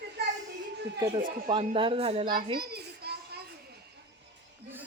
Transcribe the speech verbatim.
तितक्यातच खूप अंधार झालेला आहे.